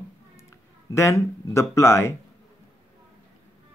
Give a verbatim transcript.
Then the ply